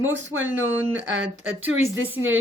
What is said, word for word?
most well-known uh, tourist destination